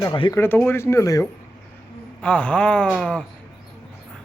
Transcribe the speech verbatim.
इकडे तर ओरिजिनल आहे हो. आहा